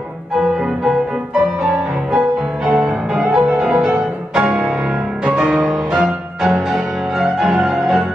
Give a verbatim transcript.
(no speech)